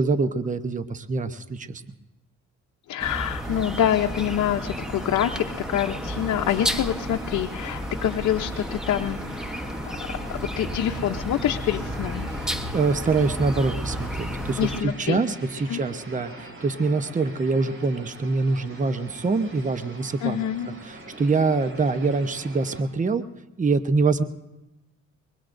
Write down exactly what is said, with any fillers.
забыл, когда я это делал последний раз, если честно. Ну да, я понимаю, у тебя такой график, такая рутина. А если вот смотри, ты говорил, что ты там, вот ты телефон смотришь перед сном? Э, Стараюсь наоборот не смотреть. То есть Не вот смотреть. сейчас, вот сейчас, да, то есть не настолько я уже понял, что мне нужен важен сон и важно высыпаться, Мгм. что я, да, я раньше всегда смотрел, и это невозможно.